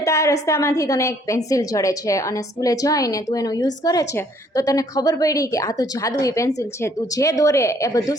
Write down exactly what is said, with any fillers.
રસ્તામાંથી તને એક પેન્સિલ જડે છે અને સ્કૂલે જઈને તું એનો યુઝ કરે છે તો તને ખબર પડી કે આ તો જાદુઈ પેન્સિલ છે, તું જે દોરે એ બધું